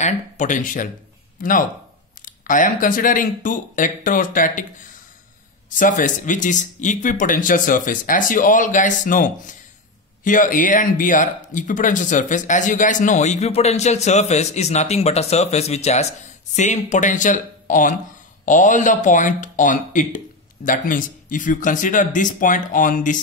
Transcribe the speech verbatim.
and potential. Now, I am considering two electrostatic surface which is equipotential surface. As you all guys know, here A and B are equipotential surface. As you guys know, equipotential surface is nothing but a surface which has same potential on all the point on it. That means if you consider this point on this